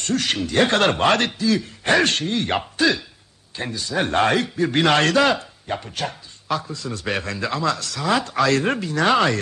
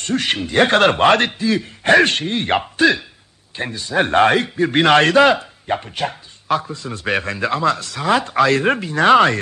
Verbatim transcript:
Şimdiye kadar vaat ettiği her şeyi yaptı. Kendisine layık bir binayı da yapacaktır. Haklısınız beyefendi ama saat ayrı, bina ayrı.